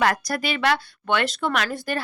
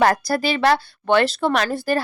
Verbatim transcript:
বাচ্চাদের বা বয়স্ক মানুষদের